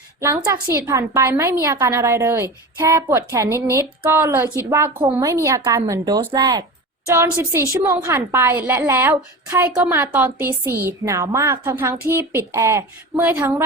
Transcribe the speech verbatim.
หลังจากฉีดผ่านไปไม่มีอาการอะไรเลยแค่ปวดแขนนิดๆก็เลยคิดว่าคงไม่มีอาการเหมือนโดสแรกจนสิบสี่ชั่วโมงผ่านไปและแล้วไข้ก็มาตอนตีสี่หนาวมากทั้งๆที่ปิดแอร์เมื่อยทั้ง